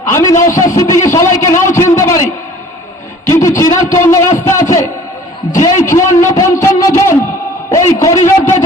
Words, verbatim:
আমি নওশাদ সিদ্দিকী সবাইকে নাও চিনতে পারি, কিন্তু চিনার তো অন্য রাস্তা আছে। যেই চুয়ান্ন পঞ্চান্ন জন ওই করিডোর